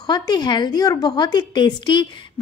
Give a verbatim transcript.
बहुत ही हेल्दी और बहुत ही टेस्टी